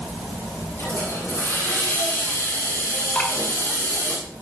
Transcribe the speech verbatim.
(no speech)